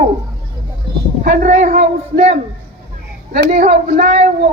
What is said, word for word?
Hanrei hausnem, lani haubnai